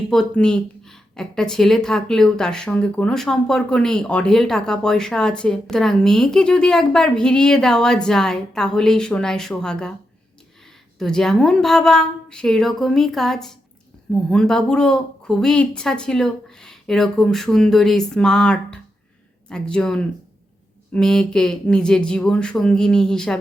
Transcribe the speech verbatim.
পত্নীক, একটা ছেলে থাকলেও তার সঙ্গে কোনো সম্পর্ক নেই, অঢেল টাকা পয়সা আছে। সুতরাং মেয়েকে যদি একবার ভিড়িয়ে দেওয়া যায় তাহলেই সোনায় সোহাগা। তো যেমন ভাবা সেই রকমই কাজ। মোহনবাবুরও খুবই ইচ্ছা ছিল এরকম সুন্দরী স্মার্ট একজন মেয়েকে নিজের জীবন সঙ্গিনী হিসাবে